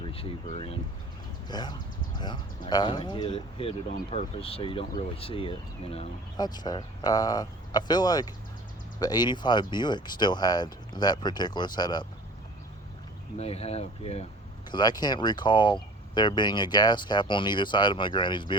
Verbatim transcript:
receiver in. Yeah, yeah. I kind of uh, hit it, hit it on purpose so you don't really see it, you know. That's fair. Uh, I feel like the eighty-five Buick still had that particular setup. May have, yeah. Because I can't recall there being a gas cap on either side of my granny's Buick.